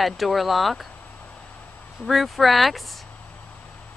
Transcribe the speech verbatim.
Door lock, roof racks,